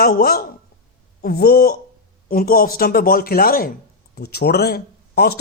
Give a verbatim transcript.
हुआ, वो उनको ऑफ स्टंप पे बॉल खिला रहे हैं, वो छोड़ रहे हैं, ऑफ